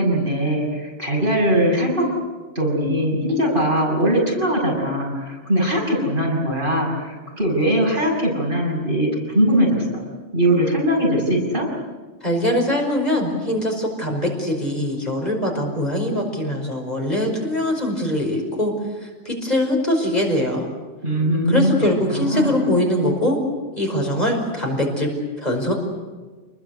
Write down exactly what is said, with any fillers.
때문에 달걀을 삶았더니 흰자가 원래 투명하잖아. 근데 하얗게 변하는 거야. 그게 왜 하얗게 변하는지 더 궁금해졌어. 이유를 설명해 줄 수 있어? 달걀을 삶으면 흰자 속 단백질이 열을 받아 모양이 바뀌면서 원래의 투명한 성질을 잃고 빛을 흩어지게 돼요. 그래서 음, 결국 흰색으로 그렇구나. 보이는 거고, 이 과정을 단백질 변성이라고